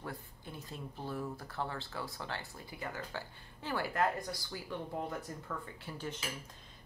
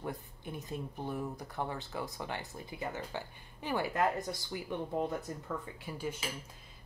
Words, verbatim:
with anything blue. The colors go so nicely together. But anyway, that is a sweet little bowl that's in perfect condition.